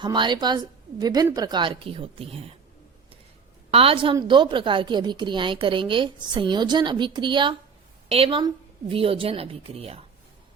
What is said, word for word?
हमारे पास विभिन्न प्रकार की होती हैं। आज हम दो प्रकार की अभिक्रियाएं करेंगे, संयोजन अभिक्रिया एवं वियोजन अभिक्रिया।